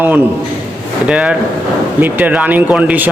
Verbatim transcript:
এটার লিফটের running condition